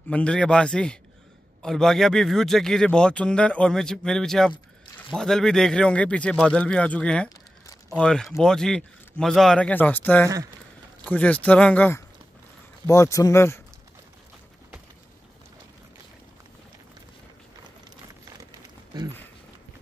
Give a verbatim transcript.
मंदिर के पास ही। और बाकी आप ये व्यू चेक कीजिए, बहुत सुंदर। और मेरे पीछे आप बादल भी देख रहे होंगे, पीछे बादल भी आ चुके हैं और बहुत ही मज़ा आ रहा है। रास्ता है कुछ इस तरह का, बहुत सुंदर।